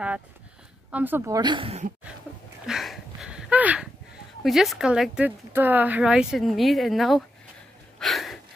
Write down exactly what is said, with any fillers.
that. I'm so bored. ah, we just collected the rice and meat, and now